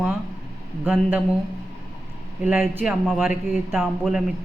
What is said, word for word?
గంధము ఇలా ఇచ్చి అమ్మవారికి తాంబూలం ఇచ్చి